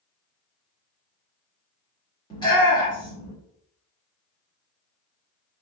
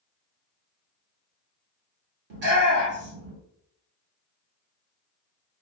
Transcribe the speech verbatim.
Ass!